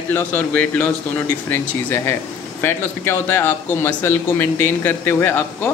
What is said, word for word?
Fat loss और weight loss दोनों different चीज़ें हैं। फैट लॉस में क्या होता है, आपको मसल को मेंटेन करते हुए आपको